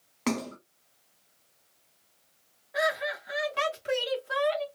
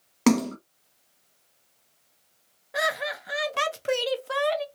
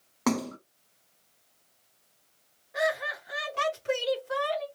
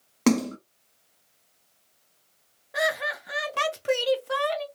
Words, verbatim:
That's pretty funny.